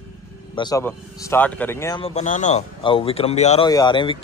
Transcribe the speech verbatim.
बस अब स्टार्ट करेंगे हम बनाना। और विक्रम भी आ रहा हो, ये आ रहे हैं